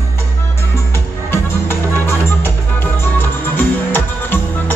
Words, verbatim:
(no speech)